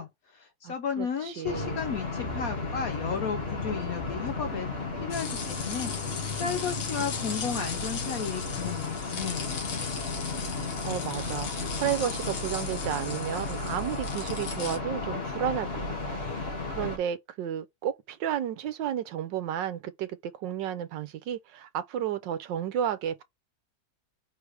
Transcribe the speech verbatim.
아 서버는 실시간 그렇지. 위치 파악과 여러 구조 인력의 협업에 꼭 필요하기 때문에 프라이버시와 공공 안전 사이의 균형이 중요해요. 어 맞아. 프라이버시가 보장되지 않으면 아무리 기술이 좋아도 좀 불안할 것 같아. 그런데 그 꼭 필요한 최소한의 정보만 그때그때 공유하는 방식이 앞으로 더 정교하게